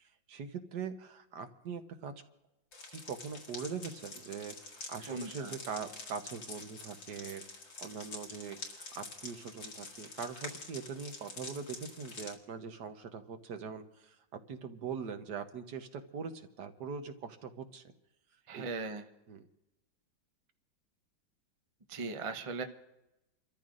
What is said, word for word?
সেক্ষেত্রে আপনি একটা কাজ কি কখনো করে দেখেছেন? যে আশেপাশের কোনটা? যে কা কাছের বন্ধু থাকে, অন্যান্য যে আত্মীয়স্বজন থাকে, কারো সাথে কি এটা নিয়ে কথা বলে দেখেছেন যে আপনার যে সমস্যাটা হচ্ছে? যেমন আপনি তো বললেন যে আপনি চেষ্টা করেছেন, তারপরেও যে কষ্ট হচ্ছে। এই হ্যাঁ, হুম, জি আসলে